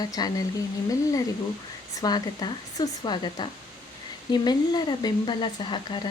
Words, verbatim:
ಚಾನಲ್ಗೆ ನಿಮ್ಮೆಲ್ಲರಿಗೂ ಸ್ವಾಗತ ಸುಸ್ವಾಗತ. ನಿಮ್ಮೆಲ್ಲರ ಬೆಂಬಲ ಸಹಕಾರ